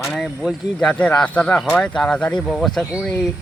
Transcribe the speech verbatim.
মানে বলছি যাতে রাস্তাটা হয় তাড়াতাড়ি ব্যবস্থা করে এই